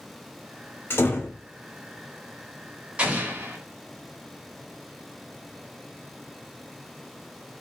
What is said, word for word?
(no speech)